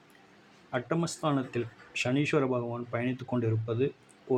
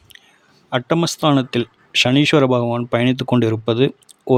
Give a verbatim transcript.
அட்டமஸ்தானத்தில் சனீஸ்வர பகவான் பயணித்து கொண்டிருப்பது